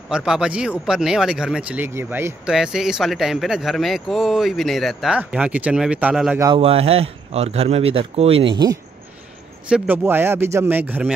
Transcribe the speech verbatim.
और पापा जी ऊपर नए वाले घर में चले गए भाई। तो ऐसे इस वाले टाइम पे ना घर में कोई भी नहीं रहता। यहाँ किचन में भी ताला लगा हुआ है और घर में भी इधर कोई नहीं, सिर्फ डब्बू आया अभी जब मैं घर में